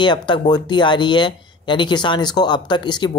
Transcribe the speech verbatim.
अब तक बोती आ रही है, यानी किसान इसको अब तक इसकी